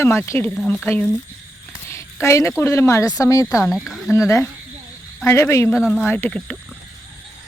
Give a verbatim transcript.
മക്കിയെടുക്കണം കയ്യൊന്ന് കയ്യിൽ നിന്ന് കൂടുതൽ മഴ സമയത്താണ് കാണുന്നത്. മഴ പെയ്യുമ്പോൾ നന്നായിട്ട് കിട്ടും.